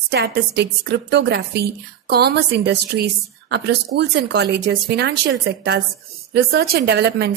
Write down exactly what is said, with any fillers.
statistics, cryptography, commerce industries, அப்புறம் schools and colleges, financial sectors, research and development